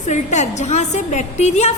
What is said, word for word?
filter जहाँ से bacteria